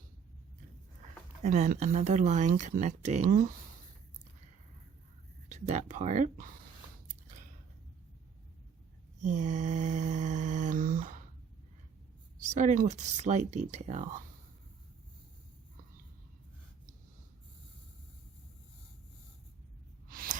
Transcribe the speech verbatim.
And then another line connecting to that part. And starting with slight detail.